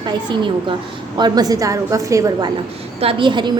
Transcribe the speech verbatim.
Spicy नहीं होगा और मज़ेदार होगा फ्लेवर वाला। तो आप ये हरी